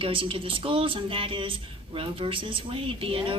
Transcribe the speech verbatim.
goes into the schools, and that is Roe versus Wade being